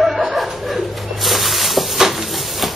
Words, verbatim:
(no speech)